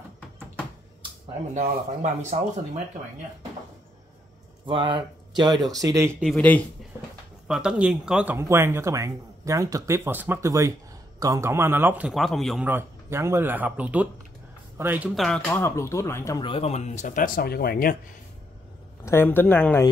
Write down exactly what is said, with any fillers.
Nãy mình đo là khoảng ba mươi sáu xăng ti mét các bạn nha. Và chơi được xê đê, đê vê đê. Và tất nhiên có cổng quang cho các bạn gắn trực tiếp vào Smart ti vi. Còn cổng analog thì quá thông dụng rồi, gắn với là hộp Bluetooth. Ở đây chúng ta có hộp Bluetooth loại một trăm rưỡi và mình sẽ test sau cho các bạn nhé. Thêm tính năng này